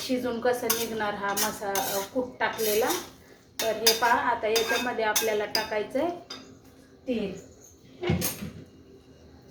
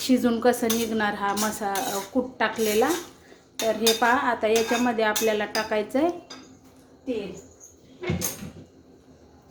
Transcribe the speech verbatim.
शिजून कसं निघणार हा मसाला कूट टाकलेला. तर हे पहा, आता याच्यामध्ये आपल्याला टाकायचं आहे तेल.